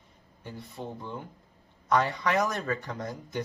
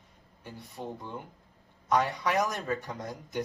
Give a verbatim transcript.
in full bloom. I highly recommend this